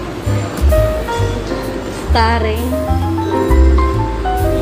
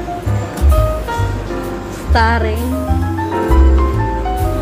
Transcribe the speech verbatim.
Starring